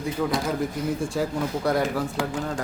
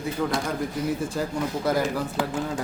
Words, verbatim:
যদি কেউ ঢাকার ভিতরে নিতে চায় কোনো প্রকার অ্যাডভান্স লাগবে না।